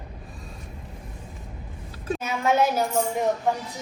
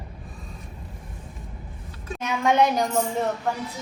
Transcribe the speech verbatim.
आम्हाला ना मम्मी पप्पांची